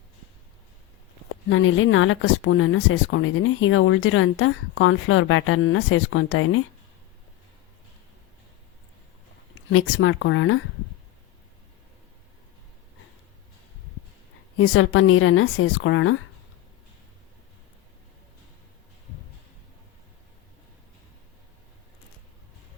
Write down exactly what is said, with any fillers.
ನಾನಿಲ್ಲಿ ನಾಲ್ಕು ಸ್ಪೂನನ್ನು ಸೇರಿಸ್ಕೊಂಡಿದ್ದೀನಿ. ಈಗ ಉಳಿದಿರೋಂಥ ಕಾರ್ನ್ಫ್ಲವರ್ ಬ್ಯಾಟರನ್ನು ಸೇರಿಸ್ಕೊತಾ ಇದ್ದೀನಿ. ಮಿಕ್ಸ್ ಮಾಡ್ಕೊಳ್ಳೋಣ. ಈ ಸ್ವಲ್ಪ ನೀರನ್ನು ಸೇರಿಸ್ಕೊಳ್ಳೋಣ.